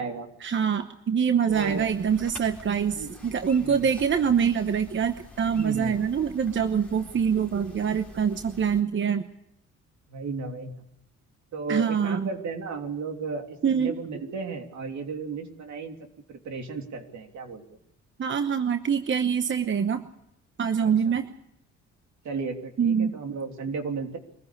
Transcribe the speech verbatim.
हाँ, ये मजा आएगा एकदम से सरप्राइज। मतलब उनको देखे ना हमें ही लग रहा है कि यार कितना मजा आएगा ना, मतलब जब उनको फील होगा कि यार इतना अच्छा प्लान किया है। वही ना वही ना। तो एक काम हाँ। करते हैं ना, हम लोग इस संडे को हम्म। मिलते हैं और ये जो लिस्ट बनाई इन सबकी प्रिपरेशंस करते हैं, क्या बोलते हैं? हाँ हाँ हाँ, ठीक है, ये सही रहेगा। आ जाऊंगी अच्छा, मैं। चलिए फिर ठीक है, हम्म। तो हम लोग संडे को मिलते हैं।